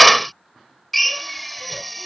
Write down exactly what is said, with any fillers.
(no speech)